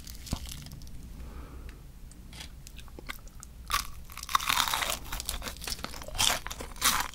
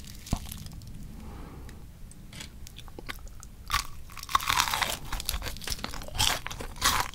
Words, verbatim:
(no speech)